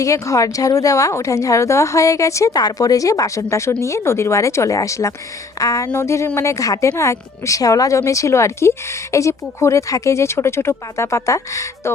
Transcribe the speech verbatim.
এদিকে ঘর ঝাড়ু দেওয়া উঠান ঝাড়ু দেওয়া হয়ে গেছে। তারপরে যে বাসন টাসন নিয়ে নদীর বারে চলে আসলাম। আর নদীর মানে ঘাটে না শ্যাওলা জমেছিল আর কি, এই যে পুকুরে থাকে যে ছোট ছোট পাতা পাতা, তো